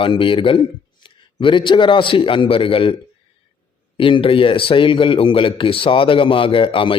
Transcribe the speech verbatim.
காண்பீர்கள். விருச்சிக ராசி அன்பர்கள், இன்றைய செயல்கள் உங்களுக்கு சாதகமாக அமையும்.